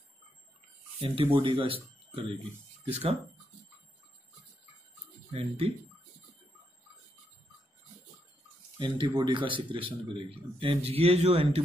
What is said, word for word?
Antibody का करेगी, किसका? एंटी एंटीबॉडी का सिक्रेशन करेगी। ये जो एंटी